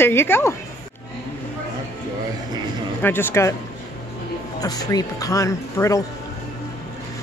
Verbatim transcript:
There you go. I just got a free pecan brittle.